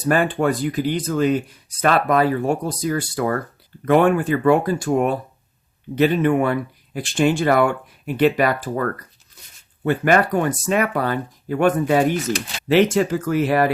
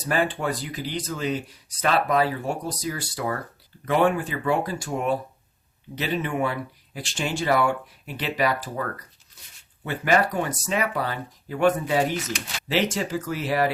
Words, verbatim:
meant was you could easily stop by your local Sears store, go in with your broken tool, get a new one, exchange it out, and get back to work. With Matco and Snap-on, it wasn't that easy. They typically had